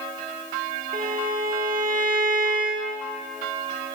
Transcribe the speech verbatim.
(no speech)